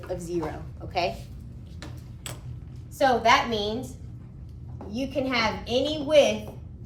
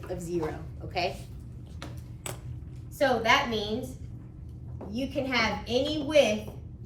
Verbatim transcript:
of zero, okay? So that means you can have any width